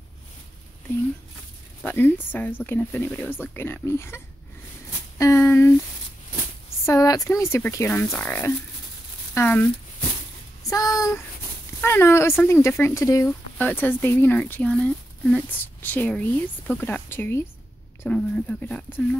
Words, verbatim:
thing. Buttons. So I was looking if anybody was looking at me. And so that's gonna be super cute on Zara. Um, so I don't know, it was something different to do. Oh, it says Baby Narchi on it, and it's cherries, polka dot cherries. Some of them are polka dots, some not.